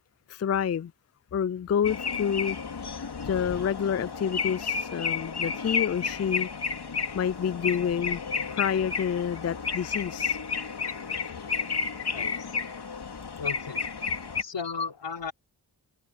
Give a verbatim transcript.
thrive or go through the regular activities um, that he or she might be doing prior to that disease. I see. Okay. So, uh,